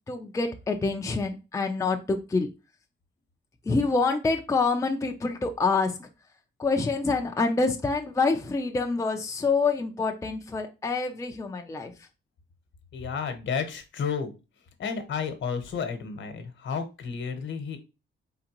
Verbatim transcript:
to get attention and not to kill. He wanted common people to ask questions and understand why freedom was so important for every human life. Yeah, that's true. And I also admired how clearly he